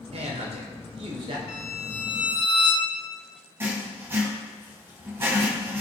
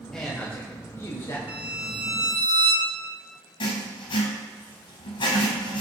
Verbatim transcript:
And hunting. Use that.